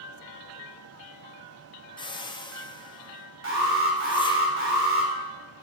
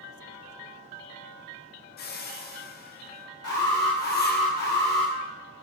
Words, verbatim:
(no speech)